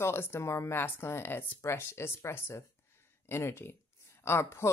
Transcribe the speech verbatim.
Salt is the more masculine, express, expressive energy. Uh,